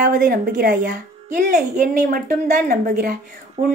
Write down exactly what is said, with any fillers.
யாவது நம்புகிறாயா? இல்லை, என்னை மட்டும்தான் நம்புகிறாய். உன்